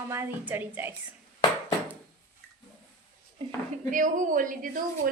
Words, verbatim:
આમાં ચડી જાય. બે હું બોલી દીધું.